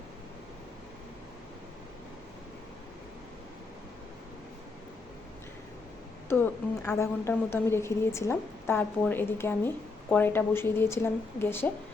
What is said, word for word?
তো আধা ঘন্টার মতো আমি রেখে দিয়েছিলাম। তারপর এদিকে আমি কড়াইটা বসিয়ে দিয়েছিলাম গ্যাসে।